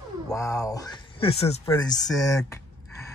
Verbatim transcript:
Wow, this is pretty sick.